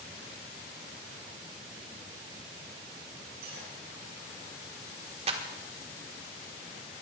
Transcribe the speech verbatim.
(no speech)